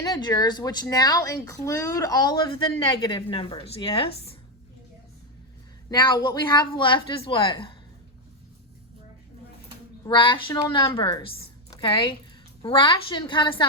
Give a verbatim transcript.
integers, which now include all of the negative numbers, yes? Yes. Now, what we have left is what? Rational, Rational numbers, okay? Ration kind of sounds